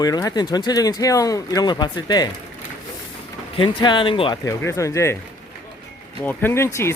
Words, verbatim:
뭐 이런 하여튼 전체적인 체형 이런 걸 봤을 때 괜찮은 것 같아요. 그래서 이제 뭐 평균치